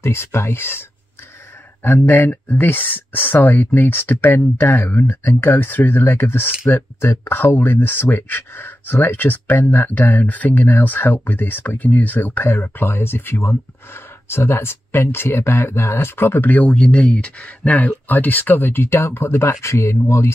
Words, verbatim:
this base, and then this side needs to bend down and go through the leg of the, the, the hole in the switch. So let's just bend that down. Fingernails help with this, but you can use a little pair of pliers if you want. So that's bent it about that. That's probably all you need. Now, I discovered you don't put the battery in while you